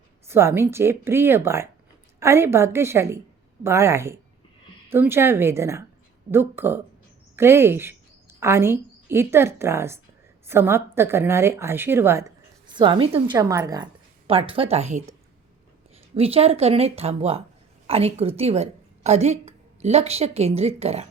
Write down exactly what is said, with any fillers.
स्वामींचे प्रिय बाळ आणि भाग्यशाली बाळ आहे. तुमच्या वेदना, दुःख, क्लेश आणि इतर त्रास समाप्त करणारे आशीर्वाद स्वामी तुमच्या मार्गात पाठवत आहेत. विचार करणे थांबवा आणि कृतीवर अधिक लक्ष केंद्रित करा.